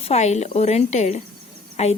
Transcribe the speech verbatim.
file oriented